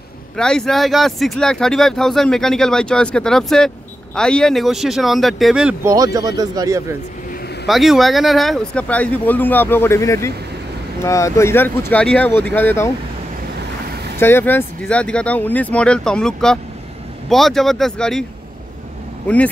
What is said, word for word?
Price रहेगा six lakh thirty five thousand mechanical by choice की तरफ से। आइए, नेगोशिएशन ऑन द टेबल। बहुत ज़बरदस्त गाड़ी है फ्रेंड्स। बाकी वैगनर है, उसका प्राइस भी बोल दूंगा आप लोगों को डेफिनेटली। तो इधर कुछ गाड़ी है वो दिखा देता हूँ। चलिए फ्रेंड्स, डिज़ायर दिखाता हूँ। उन्नीस मॉडल तमलुक का, बहुत ज़बरदस्त गाड़ी। उन्नीस